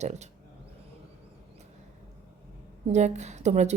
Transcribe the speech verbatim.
চল যাক, তোমরা